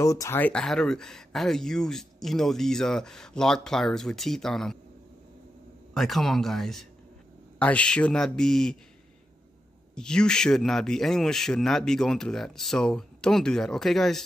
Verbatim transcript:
so tight. I had to, I had to use, you know, these uh, lock pliers with teeth on them. Like, come on, guys. I should not be, you should not be, anyone should not be going through that. So don't do that, okay, guys?